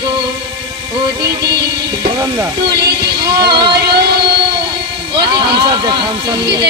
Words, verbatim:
ও দিদি তুলি ধরো ও দিদি